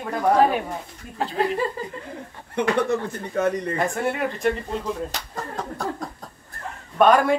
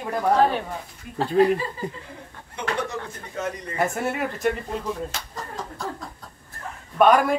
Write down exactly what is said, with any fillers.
बेटा बाहर कुछ भी नहीं वो तो कुछ निकाल ही लेगा ऐसा नहीं लग रहा पिक्चर की पोल खोल रहे हैं बाहर में